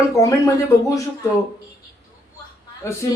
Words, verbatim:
comment मध्ये बघू शकतो